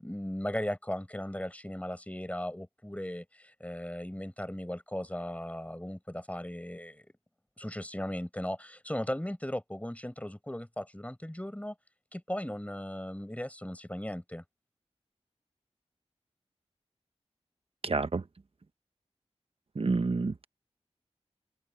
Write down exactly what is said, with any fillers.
mhmm, magari ecco anche l'andare al cinema la sera, oppure, ehm, inventarmi qualcosa comunque da fare successivamente, no, sono talmente troppo concentrato su quello che faccio durante il giorno che poi non il resto non si fa niente. Chiaro. Mhmm